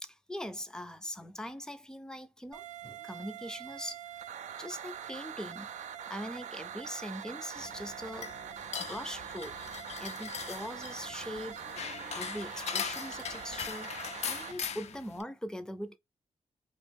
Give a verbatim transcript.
Yes, uh, sometimes I feel like, you know, communication is just like painting. I mean, like every sentence is just a brush stroke, every pause is shape, every expression is a texture. And when you put them all together with